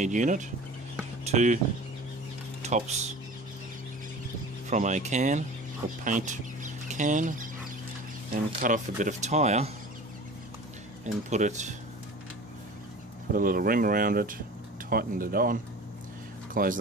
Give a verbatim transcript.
unit, two tops from a can, a paint can, and cut off a bit of tyre and put it, put a little rim around it, tightened it on, close